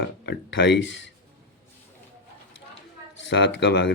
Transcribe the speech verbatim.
अट्ठाईस, सात का भाग